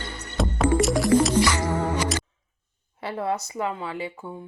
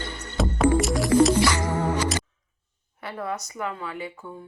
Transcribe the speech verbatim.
Hello, আসসালামু আলাইকুম।